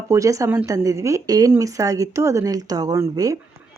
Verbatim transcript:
ಪೂಜೆ ಸಾಮಾನು ತಂದಿದ್ವಿ. ಏನು ಮಿಸ್ ಆಗಿತ್ತು ಅದನ್ನೆಲ್ಲಿ ತೊಗೊಂಡ್ವಿ.